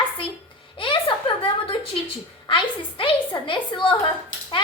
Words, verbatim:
assim. Esse é o problema do Tite, a insistência nesse Lohan. É